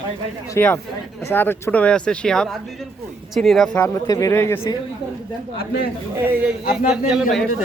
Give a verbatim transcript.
শিহাব আচ্ছা আর ছোট ভাই আছে শিহাব চিনি না ফার্মের থেকে বের হয়ে গেছি